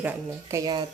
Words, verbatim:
Kaya